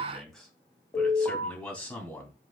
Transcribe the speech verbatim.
Thanks, but it certainly was someone.